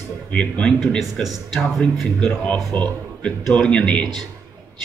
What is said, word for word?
So we are going to discuss towering figure of uh, Victorian age,